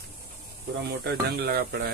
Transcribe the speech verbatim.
पूरा मोटर जंग लगा पड़ा है।